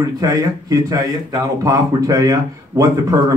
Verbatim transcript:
To tell you, he'd tell you, Donald Poff would tell you what the program